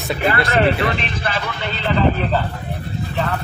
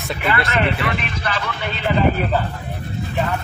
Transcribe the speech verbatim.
सकते हैं इधर से दिख रहा है। साबुन नहीं लगाइएगा।